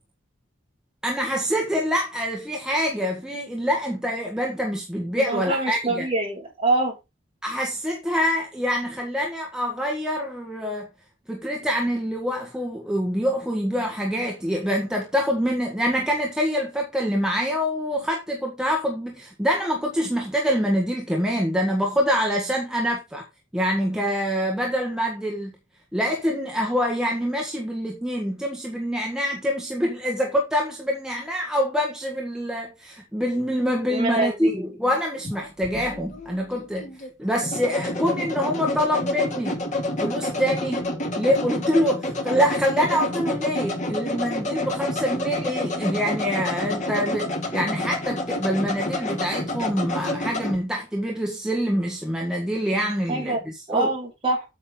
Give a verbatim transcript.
انا حسيت ان لا في حاجه في لا انت ما انت مش بتبيع ولا الموضوع مش حاجه. طبيعي، اه. حسيتها يعني خلاني اغير فكرتي عن اللي وقفوا وبيقفوا يبيعوا حاجات. يبقى انت بتاخد من انا كانت هي الفكه اللي معايا وخدت كنت هاخد ب- ده انا ما كنتش محتاجه المناديل كمان، ده انا باخدها علشان انفع يعني ك بدل ما ادي ال- لقيت ان هو يعني ماشي بالاتنين، تمشي بالنعناع تمشي بال... اذا كنت امشي بالنعناع او بمشي بال... بال... بالمناديل المناديل. وانا مش محتاجاهم. انا كنت بس كون ان هو طلب مني فلوس تاني ليه، قلت له لا خلاني قلت له ليه المناديل بخمسة جنيه ليه يعني انت ب- يعني حتى بتبقى المناديل بتاعتهم حاجة من تحت بير السلم، مش مناديل يعني اللي حاجة، بالسوق. اه، صح.